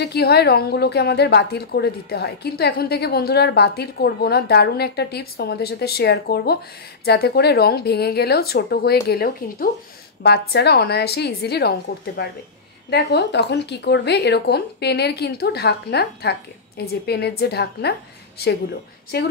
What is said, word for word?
কি হয় রঙগুলোকে আমাদের বাতিল করে দিতে হয়, কিন্তু এখন থেকে বন্ধুরা আর বাতিল করব না। দারুণ একটা টিপস তোমাদের সাথে শেয়ার করব, যাতে করে রং ভেঙে গেলেও ছোট হয়ে গেলেও কিন্তু বাচ্চারা অনায়াসে ইজিলি রং করতে পারবে। দেখো তখন কি করবে, এরকম পেনের কিন্তু ঢাকনা থাকে, এই যে পেনের যে ঢাকনা সেগুলো সেগুলো